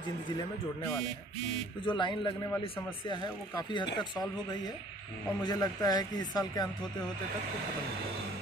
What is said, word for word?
जिंद जिले में जोड़ने वाले हैं। तो जो लाइन लगने वाली समस्या है वो काफ़ी हद तक सॉल्व हो गई है और मुझे लगता है कि इस साल के अंत होते होते तक तो खत्म हो जाएगी।